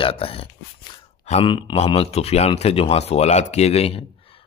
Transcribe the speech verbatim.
जाता है। हम मोहम्मद सुफियान से जो वहाँ सवालात किए गए हैं